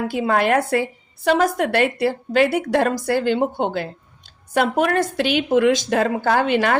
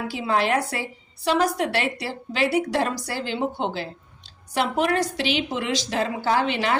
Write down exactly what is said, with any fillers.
की माया से समस्त दैत्य वैदिक धर्म से विमुख हो गए। संपूर्ण स्त्री पुरुष धर्म का विनाश